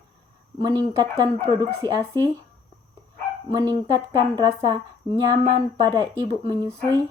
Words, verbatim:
meningkatkan produksi A S I, meningkatkan rasa nyaman pada ibu menyusui,